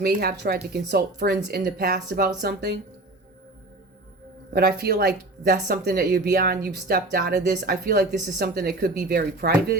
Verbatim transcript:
may have tried to consult friends in the past about something. But I feel like that's something that you're beyond. You've stepped out of this. I feel like this is something that could be very private.